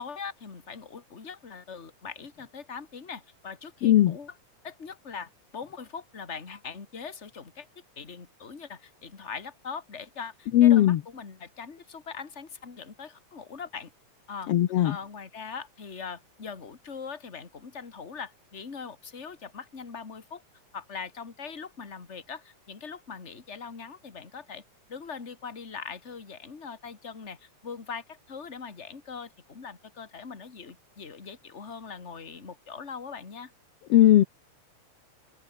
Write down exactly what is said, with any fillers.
Tối á thì mình phải ngủ đủ giấc là từ bảy cho tới tám tiếng nè, và trước khi Ừm. ngủ á, ít nhất là bốn mươi phút là bạn hạn chế sử dụng các thiết bị điện tử như là điện thoại, laptop để cho cái đôi mắt Ừm. của mình là tránh tiếp xúc với ánh sáng xanh dẫn tới khó ngủ đó bạn. Ờ, À. ờ, ngoài ra á thì, ờ, giờ ngủ trưa á thì bạn cũng tranh thủ là nghỉ ngơi một xíu, chợp mắt nhanh ba mươi phút, hoặc là trong cái lúc mà làm việc á, những cái lúc mà nghỉ giải lao ngắn thì bạn có thể đứng lên đi qua đi lại, thư giãn, ơ, tay chân nè, vươn vai các thứ để mà giãn cơ thì cũng làm cho cơ thể mình nó dịu dịu dễ chịu hơn là ngồi một chỗ lâu á bạn nha. Ừm.